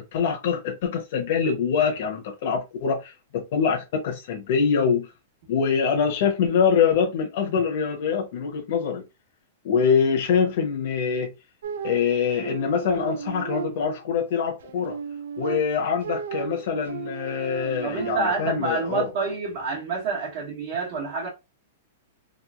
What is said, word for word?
بتطلع ق- الطاقه السلبيه اللي جواك. يعني انت بتلعب كوره بتطلع الطاقه السلبيه و... وانا شايف من إنها الرياضات من افضل الرياضيات من وجهه نظري. وشايف ان آه، ان مثلا انصحك لو انت ما بتلعبش كوره تلعب كوره. وعندك مثلا آه، طب انت يعني عندك فاهم معلومات اه طيب عن مثلا اكاديميات ولا حاجه